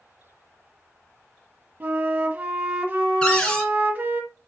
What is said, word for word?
(no speech)